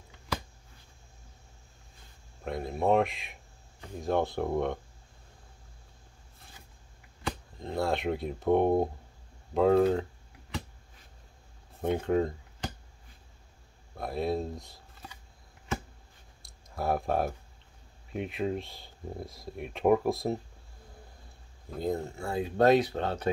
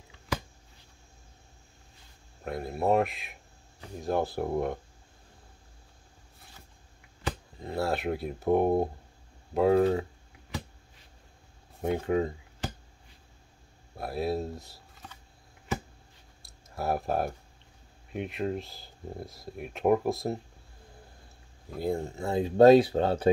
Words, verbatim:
Randy Marsh, he's also a nice rookie to pull. Burler, Winker, Baez, High Five Futures. Let's see, Torkelson. Again, nice base, but I'll take